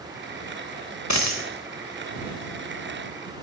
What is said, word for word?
(no speech)